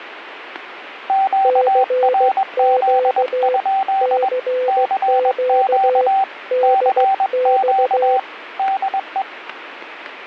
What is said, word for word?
(no speech)